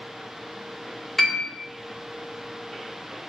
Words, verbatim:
(no speech)